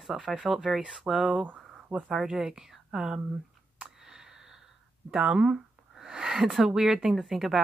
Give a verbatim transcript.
myself. I felt very slow, lethargic, um, dumb. It's a weird thing to think about.